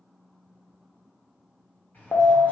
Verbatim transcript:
(no speech)